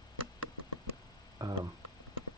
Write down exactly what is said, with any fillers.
Um,